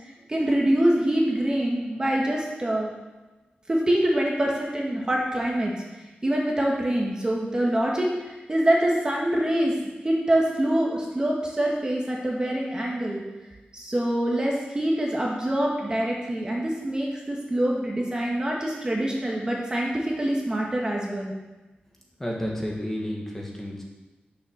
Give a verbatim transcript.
can reduce heat gain by just uh, fifteen to twenty percent in hot climates, even without rain. So the logic is that the sun rays hit a slow sloped surface at a varying angle. So less heat is absorbed directly, and this makes the sloped design not just traditional but scientifically smarter as well. Uh, that's a really interesting